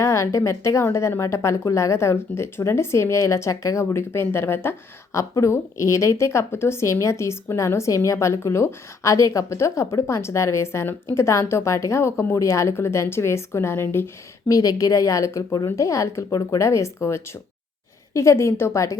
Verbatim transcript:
అంటే మెత్తగా ఉండదన్నమాట, పలుకుల్లాగా తగులుతుంది. చూడండి సేమియా ఇలా చక్కగా ఉడికిపోయిన తర్వాత అప్పుడు ఏదైతే కప్పుతో సేమియా తీసుకున్నానో సేమియా పలుకులు అదే కప్పుతో కప్పుడు పంచదార వేసాను. ఇంకా దాంతోపాటుగా ఒక మూడు యాలకులు దంచి వేసుకున్నానండి. మీ దగ్గర యాలకుల పొడి ఉంటే యాలకుల పొడి కూడా వేసుకోవచ్చు. ఇక దీంతో పాటుగా